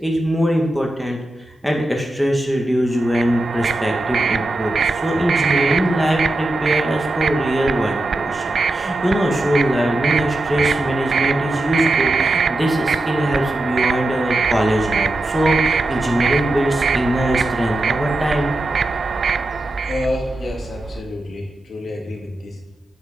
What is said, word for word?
is more important and stress reduce when perspective improves. So engineering life prepare us for real world question. You know, so learning stress management is useful. This skill helps beyond uh, college life. So engineering builds inner strength over time. Uh, yes, absolutely. Truly agree with this.